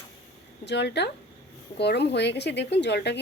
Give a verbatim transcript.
জলটা গরম হয়ে গেছে, দেখুন জলটা